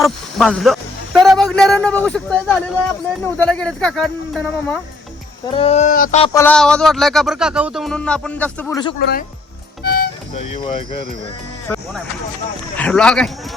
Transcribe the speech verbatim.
भाजलं. तर बघणाऱ्यांना बघू शकता झालेलं आहे आपल्या नौदाला गेलेत काका धना मामा. तर आता आपल्याला आवाज वाटलाय का बरं काका होतं म्हणून आपण जास्त बोलू शकलो नाही. ब्लॉग आहे.